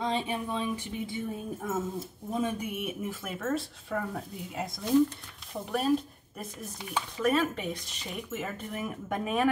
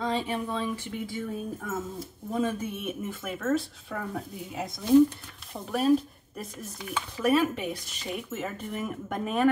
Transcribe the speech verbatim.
I am going to be doing um, one of the new flavors from the Iceland Whole Blend. This is the plant-based shake. We are doing banana